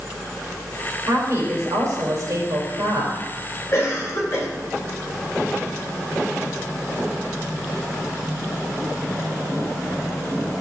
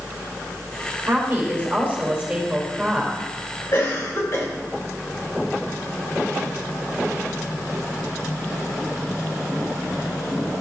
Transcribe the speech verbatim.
Hockey is also a staple crop.